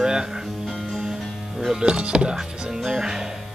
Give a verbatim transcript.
Right. Real dirty stuff is in there.